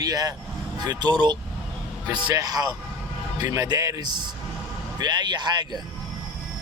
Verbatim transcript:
فيها في طرق، في الصحة، في مدارس، في أي حاجة.